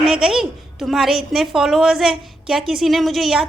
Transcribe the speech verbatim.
मैं गई, तुम्हारे इतने फॉलोअर्स हैं, क्या किसी ने मुझे याद